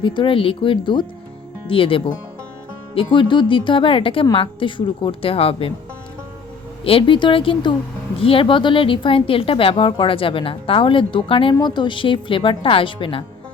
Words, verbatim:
ভিতরে লিকুইড দুধ দিয়ে দেব। লিকুইড দুধ দিতে হবে আর এটাকে মাখতে শুরু করতে হবে। এর ভিতরে কিন্তু ঘিয়ের বদলে রিফাইন তেলটা ব্যবহার করা যাবে না, তাহলে দোকানের মতো সেই ফ্লেভারটা আসবে না।